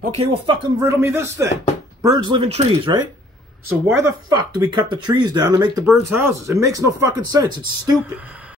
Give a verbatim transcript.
Okay, well fucking riddle me this thing. Birds live in trees, right? So why the fuck do we cut the trees down to make the birds' houses? It makes no fucking sense. It's stupid.